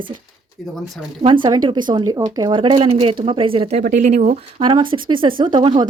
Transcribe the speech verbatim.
ಇದು one seventy one seventy rupees only. Okay, ಹೊರಗಡೆ ಎಲ್ಲ ನಿಮಗೆ ತುಂಬ ಪ್ರೈಸ್ ಇರುತ್ತೆ, ಬಟ್ ಇಲ್ಲಿ ನೀವು ಆರಾಮಾಗಿ ಸಿಕ್ಸ್ ಪೀಸಸ್ಸು ತೊಗೊಂಡು ಹೋದ್ರೆ